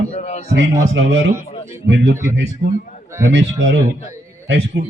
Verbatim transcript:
శ్రీనివాసరావు గారు Vellurthi high school, Ramesh గారు high school